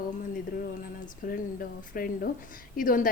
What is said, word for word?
ಬಂದಿದ್ರು ನನ್ನ husband friend. ಇದೊಂದು